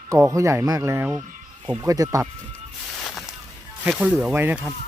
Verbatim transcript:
กอเขาใหญ่มากแล้วผมก็จะตัดให้เขาเหลือไว้นะครับ